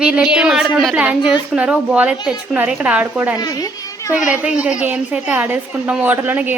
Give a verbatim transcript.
వీళ్ళైతే వచ్చినప్పుడు ప్లాన్ చేసుకున్నారు, ఒక బాల్ అయితే తెచ్చుకున్నారు ఇక్కడ ఆడుకోవడానికి. సో ఇక్కడైతే ఇంకా గేమ్స్ అయితే ఆడేసుకుంటాం వాటర్లోనే.